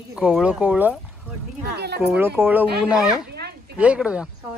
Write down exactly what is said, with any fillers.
कोवळं कोवळं कोवळं कोवळं ऊन आहे. ये इकडे या.